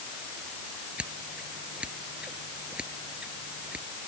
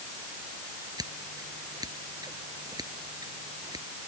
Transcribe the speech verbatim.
(no speech)